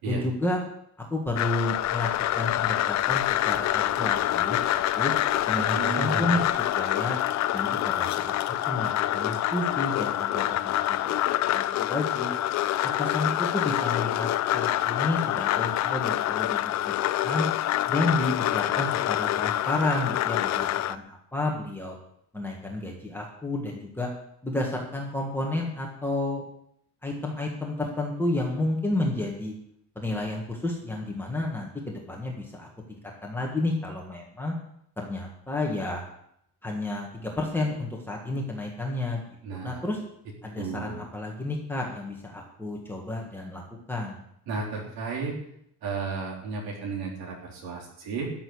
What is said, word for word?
dan Iya. juga aku baru melakukan pendekatan secara persuasif itu menghargai supaya nanti pada saat aku melakukan diskusi dan juga melakukan lagi atasanku tuh bisa melihat hal ini sebagai hal yang perlu dibicarakan dan dibicarakan secara transparan gitu ya, berdasarkan apa beliau menaikkan gaji aku dan juga berdasarkan komponen atau item-item tertentu yang mungkin menjadi penilaian khusus yang dimana nanti kedepannya bisa aku tingkatkan lagi nih kalau memang ternyata ya hanya tiga persen untuk saat ini kenaikannya gitu. Nah Nah, terus ada itu. saran apa lagi nih Kak yang bisa aku coba dan lakukan? Nah, terkait, eee, menyampaikan dengan cara persuasif